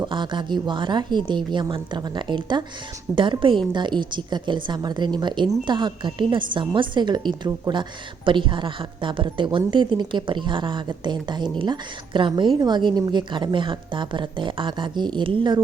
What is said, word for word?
ಹಾಗಾಗಿ ವಾರಾಹಿ ದೇವಿಯ ಮಂತ್ರವನ್ನು ಹೇಳ್ತಾ ದರ್ಬೆಯಿಂದ ಈ ಚಿಕ್ಕ ಕೆಲಸ ಮಾಡಿದ್ರೆ ನಿಮ್ಮ ಎಂತಹ ಕಠಿಣ ಸಮಸ್ಯೆಗಳು ಇದ್ದರೂ ಕೂಡ ಪರಿಹಾರ ಆಗ್ತಾ ಬರುತ್ತೆ. ಒಂದೇ ದಿನಕ್ಕೆ ಪರಿಹಾರ ಆಗುತ್ತೆ ಅಂತ ಏನಿಲ್ಲ, ಕ್ರಮೇಣವಾಗಿ ನಿಮಗೆ ಕಡಿಮೆ ಆಗ್ತಾ ಬರುತ್ತೆ. ಹಾಗಾಗಿ ಎಲ್ಲರೂ